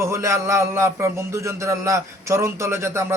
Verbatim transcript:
হলে আল্লাহ আল্লাহ আপনার বন্ধুজনদের আল্লাহ চরণতলে যাতে আমরা